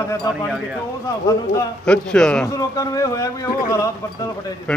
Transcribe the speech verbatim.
अच्छा लोगों को ये होया भी वो हालात बदल बटे।